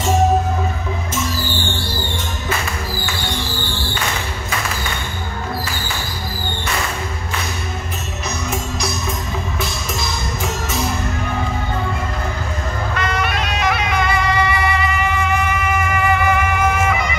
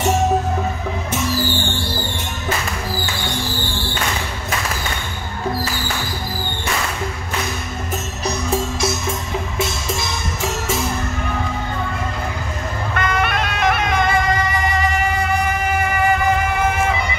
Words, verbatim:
(no speech)